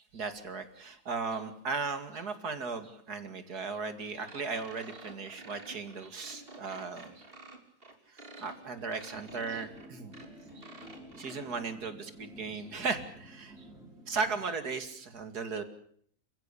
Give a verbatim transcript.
That's correct. Um, um, I'm a fan of anime too. I already, actually, I already finished watching those uh, uh, Hunter x Hunter season one and two of the Squid Game. Sakamoto Days until the